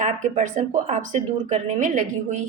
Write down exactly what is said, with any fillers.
आपके पर्सन को आपसे दूर करने में लगी हुई